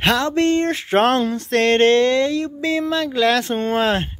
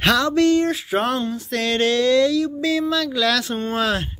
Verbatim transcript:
I'll be your strong city, you be my glass of wine.